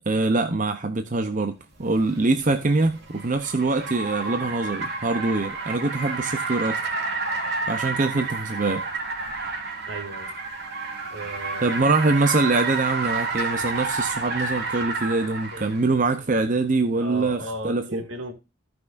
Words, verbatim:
أه لا، ما حبيتهاش برضه. قول- لقيت فيها كيمياء وفي نفس الوقت اغلبها نظري هاردوير، انا كنت حابب السوفت وير اكتر، عشان كده دخلت حسابات. ايوه ايوه. طب آه، مراحل مثلا الاعدادي عامله معاك ايه؟ مثلا نفس الصحاب مثلا بتوع الابتدائي دول كملوا معاك في اعدادي ولا اه اه اختلفوا؟ كملوا.